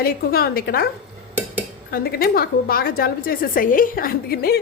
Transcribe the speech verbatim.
ఎక్కువగా ఉంది ఇక్కడ, అందుకనే మాకు బాగా జలుబు చేసేసాయి. అందుకని